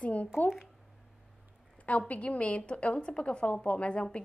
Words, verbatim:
cinco. É um pigmento, eu não sei porque eu falo pó, mas é um pigmento